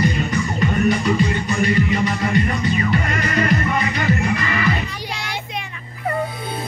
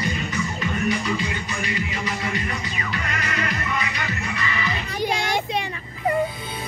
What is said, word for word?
Tu cuerpo alegría, Macarena, eh, Macarena.